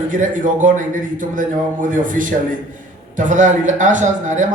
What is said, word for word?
Ngire igongona-inĩ ritũ mũthenya wa ũmũthĩ officially. Tafadhali ushers na